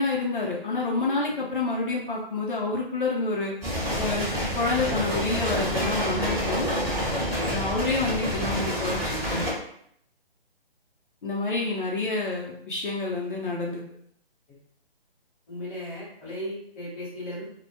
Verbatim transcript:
இருந்தாரு. ஆனா ரொம்ப நாளைக்கு அப்புறம் மறுபடியும் பார்க்கும்போது, அவருக்குள்ள இருந்த ஒரு அ குழந்தைத்தனம் வெளில வரதெல்லாம் வந்தப்போ, அவரே வந்து இதெல்லாம் வந்து குறைச்சுக்கிட்டாரு. இந்த மாரி நெறைய விஷயங்கள் வந்து நடந்தது. உண்மையிலே தொலைபேசியில